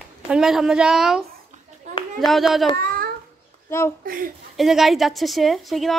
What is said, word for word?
তন্ময় সামনে যাও, যাও যাও যাও যাও। এই যে গাইস যাচ্ছে সে সে কিনা